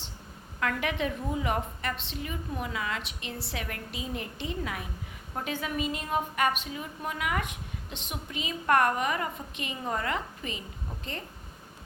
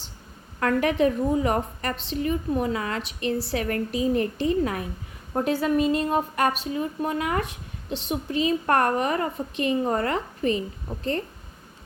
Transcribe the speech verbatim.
under the rule of absolute monarch in seventeen eighty-nine. What is the meaning of absolute monarch? The supreme power of a king or a queen. Okay.